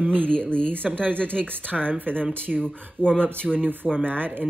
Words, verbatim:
immediately. Sometimes it takes time for them to warm up to a new format and